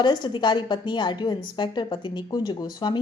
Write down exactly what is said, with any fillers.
forest અધિકારી પત્ની RTO inspector પતિ નિકુંજ ગોસ્વામી